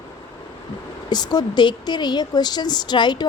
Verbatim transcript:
इसको देखते रहिए, क्वेश्चंस ट्राई टू